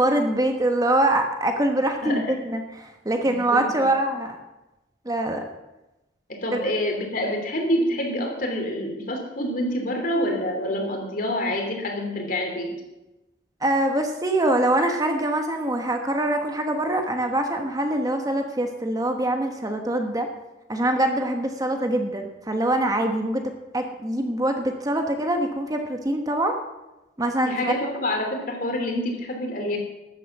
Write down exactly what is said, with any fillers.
بارد بيت اللي هو اكل براحتي في بيتنا، لكن ما اقعدش بقى. لا لا. طب إيه بت- بتحبي بتحبي اكتر ال- الفاست فود وانتي بره، ولا ولا مقضياها عادي لحد ما ترجعي البيت؟ أه بصي، هو لو انا خارجه مثلا وهقرر اكل حاجه بره، انا بعشق محل اللي هو سلطه فيست اللي هو بيعمل سلطات ده، عشان انا بجد بحب السلطه جدا. فاللي هو انا عادي ممكن تبقى اجيب وجبه سلطه كده بيكون فيها بروتين طبعا، دي مثلا حاجة فراخ. تحفة على فكرة، حوار اللي انتي بتحبي الالياف.